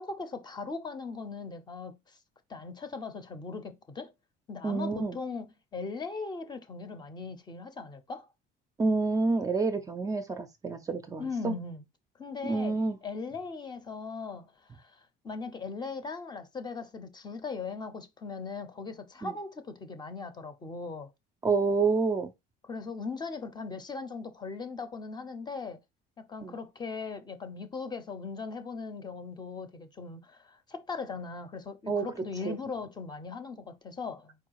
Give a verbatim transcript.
한국에서 바로 가는 거는 내가 그때 안 찾아봐서 잘 모르겠거든? 근데 아마 음, 보통 엘에이를 경유를 많이 제일 하지 않을까? 음, 엘에이를 경유해서 라스베가스로 음, 들어왔어? 음. 근데 음, 엘에이에서 만약에 엘에이랑 라스베가스를 둘 다 여행하고 싶으면은 거기서 차 음. 렌트도 되게 많이 하더라고. 오, 그래서 운전이 그렇게 한 몇 시간 정도 걸린다고는 하는데 약간 음, 그렇게 약간 미국에서 운전해보는 경험도 되게 좀 색다르잖아. 그래서 어, 그렇게도 그렇지. 일부러 좀 많이 하는 것 같아서